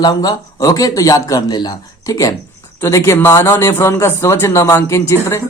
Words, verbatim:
लाऊंगा। ओके, तो याद कर लेना, ठीक है। तो देखिए, मानव नेफ्रॉन का स्वच्छ नामांकन चित्र